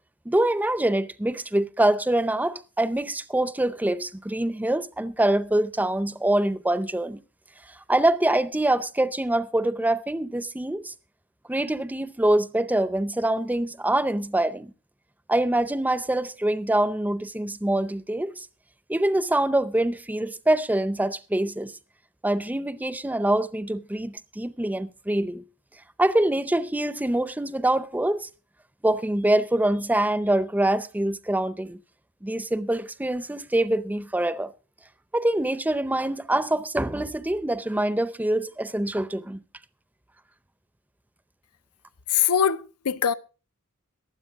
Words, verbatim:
Though I imagine it mixed with culture and art, I mixed coastal cliffs, green hills, and colorful towns all in one journey. I love the idea of sketching or photographing the scenes. Creativity flows better when surroundings are inspiring. I imagine myself slowing down and noticing small details. Even the sound of wind feels special in such places. My dream vacation allows me to breathe deeply and freely. I feel nature heals emotions without words. Walking barefoot on sand or grass feels grounding. These simple experiences stay with me forever. I think nature reminds us of simplicity. That reminder feels essential to me. Food becomes